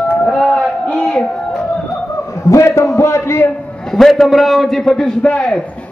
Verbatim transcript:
И в этом батле, в этом раунде побеждает